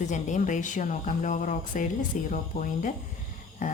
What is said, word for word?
ഓക്സിജൻ്റെയും ratio നോക്കാം. Lower ഓക്സൈഡിൽ zero point